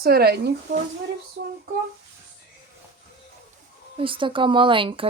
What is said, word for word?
середніх розмірів сумка. Ось така маленька